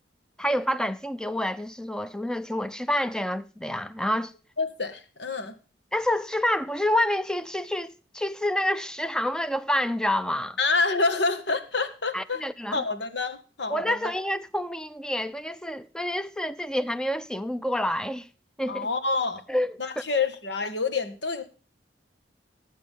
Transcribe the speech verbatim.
他有发短信给我呀，就是说什么时候请我吃饭这样子的呀。然后，哇塞，嗯但是吃饭不是外面去吃去去吃那个食堂的那个饭，你知道吗？啊，太那个了。好的呢，我那时候好的呢。应该聪明一点，关键是关键是自己还没有醒悟过来。哦，那确实啊，有点钝